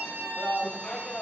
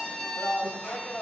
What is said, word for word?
(no speech)